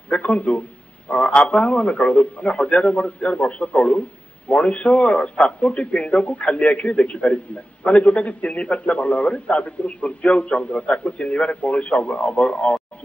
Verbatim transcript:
देखु आवाहन काल मैंने हजार वर्ष वर्ष तलू मनीष सातोटी पिंड को खाली आखिरी देखी पारी माने जोटा कि चिन्ह पारला भल भाव ता भर सूर्य और चंद्र ताको चिन्हबार कौन